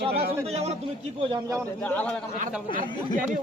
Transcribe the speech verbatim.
তুমি কি কো আমি যাব না আলাদা কাম করতে